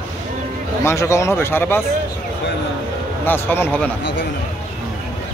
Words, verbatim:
মাংস কেমন হবে? সাড়ে পাঁচ না, ছমন হবে না।